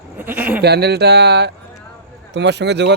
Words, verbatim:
প্যান্ডেলটা তোমার সঙ্গে যোগাযোগ